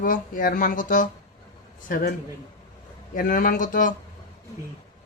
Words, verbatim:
এর মান কত সেভেন, এর মান কত